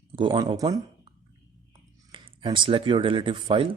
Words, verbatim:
Go on open and select your relative file.